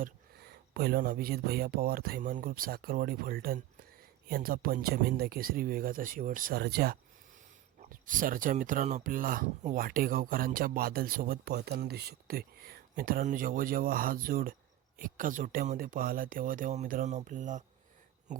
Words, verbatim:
पैलवान अभिजित भैया पवार थैमान ग्रुप साखरवाडी फलटण यांचा पंचम हिंद केसरी वेगाचा शेवट सर्जा सर्जा मित्रांनो आपल्याला वाटेगावकरांच्या बादलसोबत पळताना दिसू शकतोय। मित्रांनो जेव्हा जेव्हा हा जोड एका जोट्यामध्ये पाहिला तेव्हा तेव्हा मित्रांनो आपल्याला